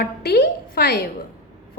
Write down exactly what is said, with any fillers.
forty-five.